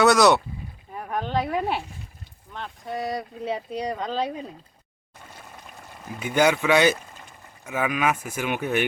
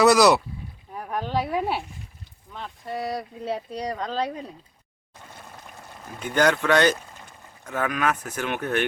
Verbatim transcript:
লাগবে তো? হ্যাঁ ভালো লাগবে না, মাছে বিলাতি ভালো লাগবে না। দিদার প্রায় রান্না শেষের মুখে হয়ে